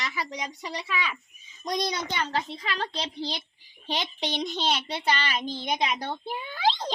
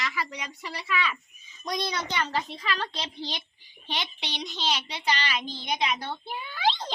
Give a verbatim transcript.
หักไปแล้วใช่ไหมค่ะมื้อนี้น้องแก้มกับสิข้ามาเก็บเห็ดเห็ดตีนแหกด้วยจ้านี่นะจ้าดอกใหญ่